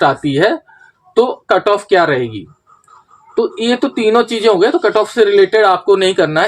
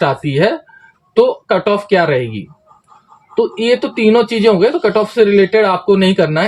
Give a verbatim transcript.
आती है तो कट ऑफ क्या रहेगी। तो ये तो तीनों चीजें हो गए, तो कट ऑफ से रिलेटेड आपको नहीं करना है।